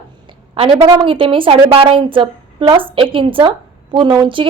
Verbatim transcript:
आणि बघा मग इथे मी साडेबारा इंच प्लस एक इंच पूर्ण उंची